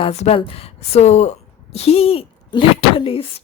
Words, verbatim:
as well. So he literally